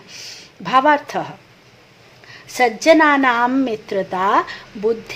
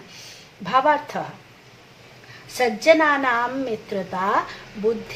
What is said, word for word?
भावार्थ सज्जनानां मित्रता बुद्धि